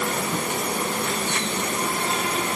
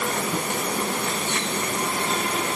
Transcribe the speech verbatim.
(no speech)